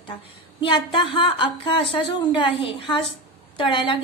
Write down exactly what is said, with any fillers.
मी आता हा अख्खा असा जो उंडा आहे हा तळायला